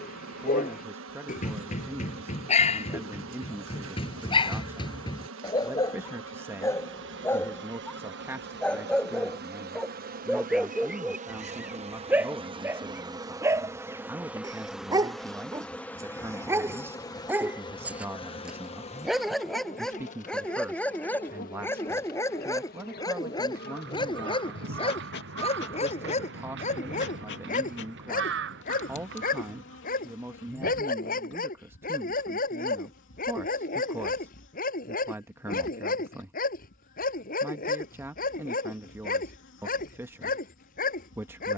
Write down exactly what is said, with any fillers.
Born of his predatory genius and ending intimately with Pretty Johnson, led Fisher to say, in his most sarcastic magisterial manner, "No doubt you have found something much lower than sitting on top." "I will be Tanzania if you like," said Colonel Andrews, taking his cigar out of his mouth, and speaking for the first and last time. The athletic harlequin swung his arms to his side, twisted and tossed himself like an Indian quadroon. All the time, the most maddening and ludicrous tunes from the piano. "Chorus, of course," replied the Colonel carelessly. "My dear chap, any friend of yours," quoted Fisher, which